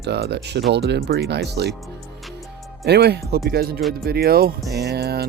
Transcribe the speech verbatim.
uh, that should hold it in pretty nicely. Anyway, hope you guys enjoyed the video, and